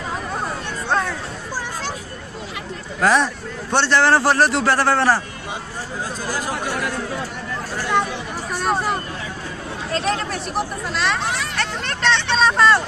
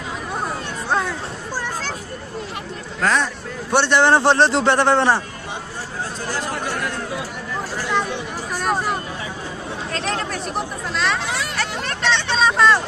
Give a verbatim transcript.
হ্যাঁ পরে যাবে না, পড়লেও দুধ ব্যথা পাবে না। এটা এটা বেশি করতেছে না, তুমি একটা